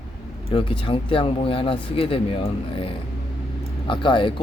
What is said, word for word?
이렇게 장대 양봉에 하나 쓰게 되면 예, 아까 에코